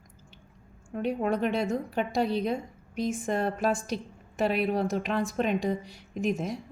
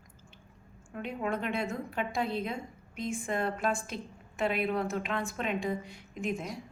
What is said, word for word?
ನೋಡಿ ಒಳಗಡೆ ಅದು ಕಟ್ಟಾಗಿ ಈಗ ಪೀಸ್ ಪ್ಲಾಸ್ಟಿಕ್ ಥರ ಇರುವಂಥ ಟ್ರಾನ್ಸ್ಪರೆಂಟ್ ಇದಿದೆ.